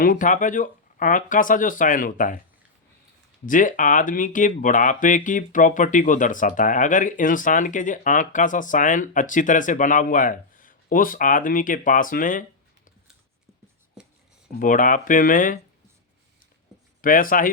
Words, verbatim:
अंगूठा पे जो आँख का सा जो साइन होता है जे आदमी के बुढ़ापे की प्रॉपर्टी को दर्शाता है। अगर इंसान के जो आँख का सा साइन अच्छी तरह से बना हुआ है उस आदमी के पास में बुढ़ापे में पैसा ही